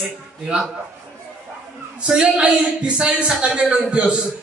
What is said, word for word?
Di ba? So yan ay design sa kanya ng Diyos.